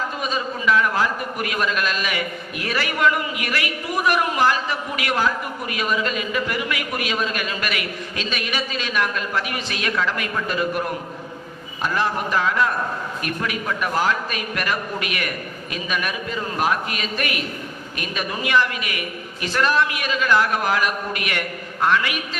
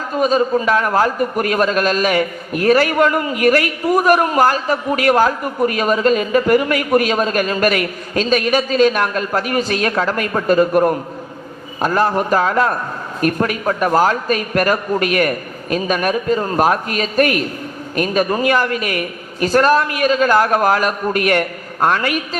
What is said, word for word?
வாழ்த்துவதற்குண்டான வாழ்த்துக்குரியவர்கள் அல்ல, இறைவனும் இறை தூதரும் வாழ்த்தக்கூடிய வாழ்த்துக்குரியவர்கள் என்ற பெருமைக்குரியவர்கள் என்பதை இந்த இடத்திலே நாங்கள் பதிவு செய்ய கடமைப்பட்டிருக்கிறோம். அல்லாஹு தஆலா இப்படிப்பட்ட வாழ்த்தை பெறக்கூடிய இந்த நறுபெரும் பாக்கியத்தை இந்த துன்யாவிலே இஸ்லாமியர்களாக வாழக்கூடிய அனைத்து